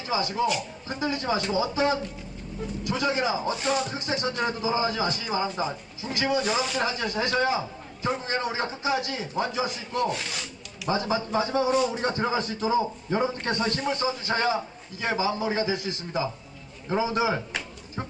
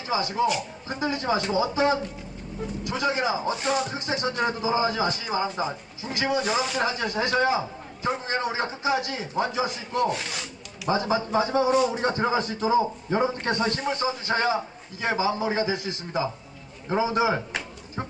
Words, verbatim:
마시고 흔들리지 마시고 어떠한 조작이나 어떠한 흑색 선전에도 돌아가지 마시기 바랍니다. 중심은 여러분들이 하셔야 결국에는 우리가 끝까지 완주할 수 있고 마지, 마, 마지막으로 우리가 들어갈 수 있도록 여러분들께서 힘을 써주셔야 이게 마무리가 될 수 있습니다. 여러분들